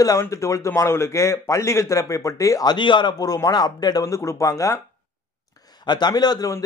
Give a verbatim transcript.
Eleventh twelfth மாணவர்களுக்கு பள்ளிகள் திறப்பை பற்றி அதிகாரப்பூர்வமான அப்டேட்டை வந்து கொடுப்பாங்க. தமிழகத்தில் வந்து